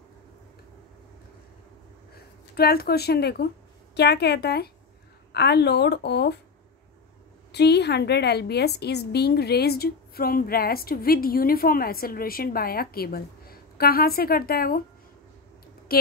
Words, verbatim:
Twelfth question देखो क्या कहता है, आ load of three hundred L B S is being raised from breast with uniform acceleration bye a cable. कहाँ से करता है वो,